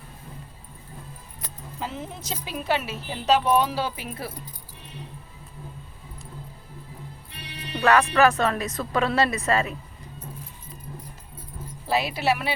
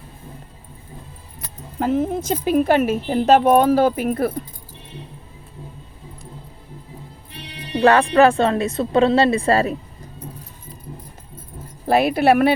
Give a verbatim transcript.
మంచి పింక్ అండి, ఎంత బాగుందో పింక్. గ్లాస్ బ్రాసో అండి, సూపర్ ఉందండి శారీ. Light lemon